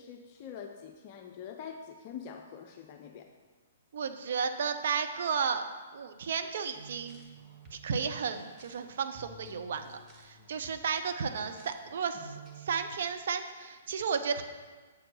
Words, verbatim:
是去了几天？你觉得待几天比较合适在那边？我觉得待个五天就已经可以很就是很放松的游玩了。就是待个可能三，如果三天三，其实我觉得